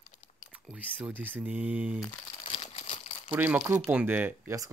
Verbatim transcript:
美味しそうですね。これ今クーポンで安く